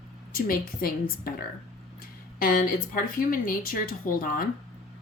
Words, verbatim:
to make things better. And it's part of human nature to hold on